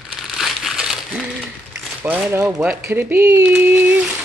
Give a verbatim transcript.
What, oh, what could it be?